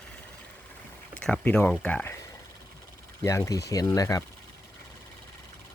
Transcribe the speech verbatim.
ครับพี่น้องกะอย่างที่เห็นนะครับ